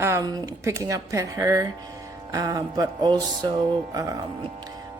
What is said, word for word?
um, picking up pet hair, um, but also um,